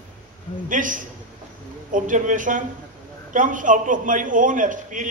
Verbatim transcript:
This observation comes out of my own experience.